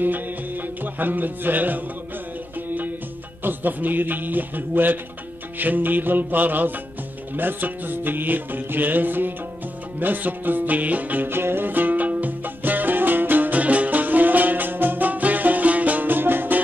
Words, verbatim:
محمد زاو اصدفني ريح هواك شني للبرز ما سبت صديق إجازي ما سبت صديق إجازي